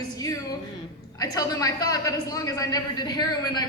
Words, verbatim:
you. I tell them I thought that as long as I never did heroin, I